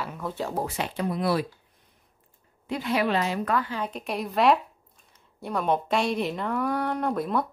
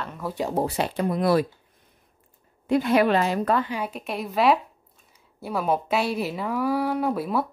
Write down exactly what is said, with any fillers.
tặng hỗ trợ bộ sạc cho mọi người. Tiếp theo là em có hai cái cây váp, nhưng mà một cây thì nó nó bị mất